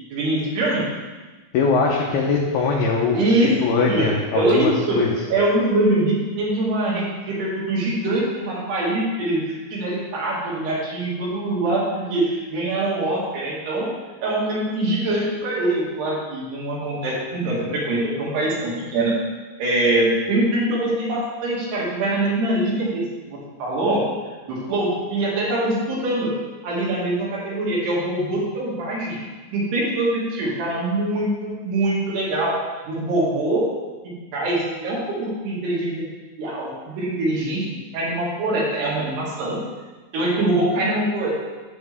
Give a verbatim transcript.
Vem esse filme? Eu acho que é Letônia ou Isso, Lituânia, é algumas isso. coisas. É um dos animes que teve uma repercussão gigante lá no país, que eles fizeram estátua do gatinho em todo mundo lá, porque ganharam o Oscar. Então, é uma coisa assim, gigante para eles. Claro que não acontece com tanta frequência para um país tão pequeno. É, tem um filme que eu gostei bastante, cara, que vai na mesma linha desse que você falou, do Flow, e até tá disputando ali na mesma categoria, que é o Robô Selvagem. Não sei se você assistiu, cara, muito, muito legal. Um robô que cai. É um robô com inteligência artificial, super inteligente, que cai numa floresta. É uma animação. Então esse robô cai numa floresta